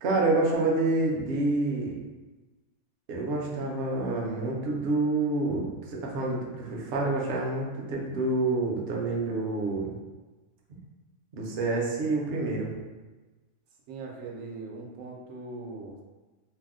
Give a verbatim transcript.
Cara, eu gostava de, de... Eu gostava muito do... Você tá falando do, do Free Fire, eu gostava muito do tempo do, do- também do, do C S o primeiro. Sim, aquele um ponto.